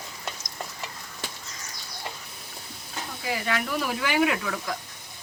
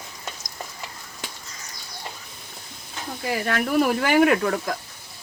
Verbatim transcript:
Okay, രണ്ടു മൂന്ന് ഉലുവയും കൂടി ഇട്ട് കൊടുക്കുക.